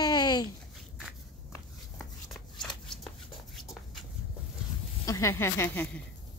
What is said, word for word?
Yay!